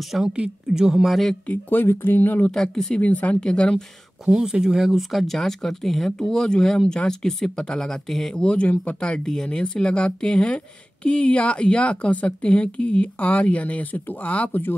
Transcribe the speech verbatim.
हूँ कि जो हमारे कोई भी क्रिमिनल होता है, किसी भी इंसान के अगर हम खून से जो है उसका जांच करते हैं तो वो जो है हम जांच किससे पता लगाते हैं, वो जो हम पता डीएनए से लगाते हैं कि या या कह सकते हैं कि आर एन ए से। तो आप जो